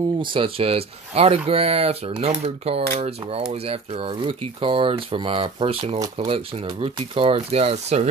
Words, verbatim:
such as autographs or numbered cards. We're always after our rookie cards from our personal collection of rookie cards, guys. So